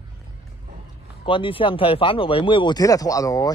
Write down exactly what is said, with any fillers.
Con đi xem thầy phán vào bảy mươi bộ thế là thọ rồi.